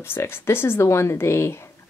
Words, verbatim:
six. This is the one that they